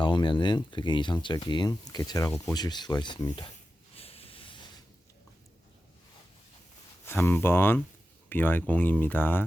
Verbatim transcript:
나오면은 그게 이상적인 개체라고 보실 수가 있습니다. 삼 번 비 와이 공입니다.